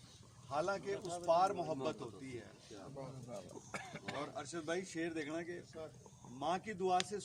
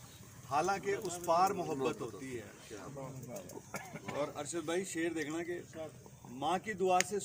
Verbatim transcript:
हालांकि उस पार मोहब्बत होती है। और अरशद भाई शेर देखना कि माँ की दुआ से